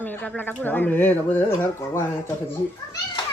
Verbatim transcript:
Mẹ gặp là đáp rồi. Mẹ gặp rồi, sao có qua cho thằng chị.